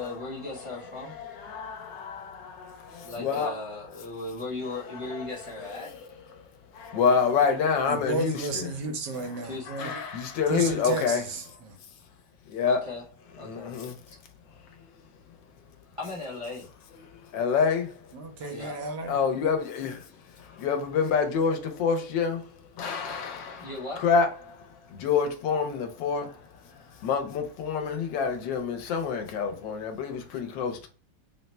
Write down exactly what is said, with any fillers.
Uh, where you guys are from? Like, well, uh, where you were, where you guys are at? Well, right now I'm in Houston. in Houston right now. Houston. You still in Houston? Okay. Texas. Yeah. Okay. Okay. Mm-hmm. I'm in L A. L A? Okay, yeah. L A. Oh, you ever you, you ever been by George the Fourth's gym? You what? Crap. George Foreman the Fourth. Monk Foreman. He got a gym in somewhere in California. I believe it's pretty close to